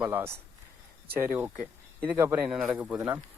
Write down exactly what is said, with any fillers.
Fellas. சரி, okay. இதுக்கப்புறம் என்ன நடக்க போகுதுன்னா,